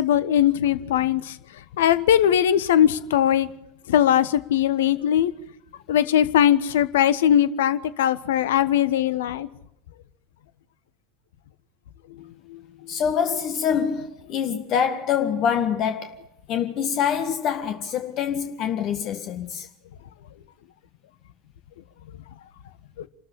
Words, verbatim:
In three points. I've been reading some Stoic philosophy lately, which I find surprisingly practical for everyday life. Stoicism is that the one that emphasizes the acceptance and resistance.